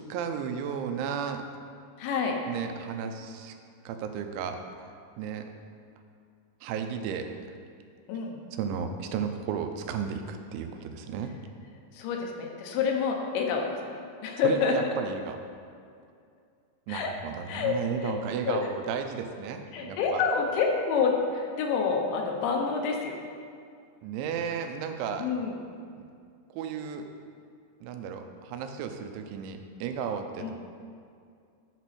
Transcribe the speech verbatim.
使うような、はい。ね、話し方というか、ね、入りで、うん。その人の心を掴んでいくっていうことですね。そうですね。で、それも笑顔ですね。それもやっぱり笑顔。なるほどな、笑顔か、笑顔大事ですね、やっ笑ぱ。顔結構、でも、あの、万能ですよ。ね、なんうか、ん。こういう、なんだろう、話をする時に笑顔ってうん。